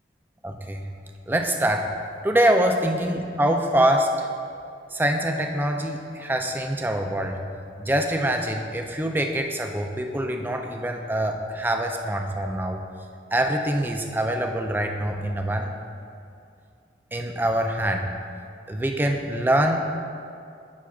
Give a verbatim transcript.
Okay, let's start. Today I was thinking how fast science and technology has changed our world. Just imagine a few decades ago, people did not even uh, have a smartphone now. Everything is available right now in a one in our hand. We can learn